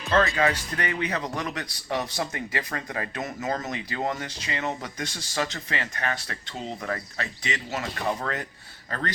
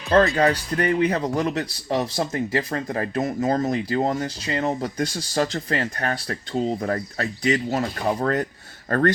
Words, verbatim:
Alright guys, today we have a little bit of something different that I don't normally do on this channel, but this is such a fantastic tool that I, I did want to cover it. I recently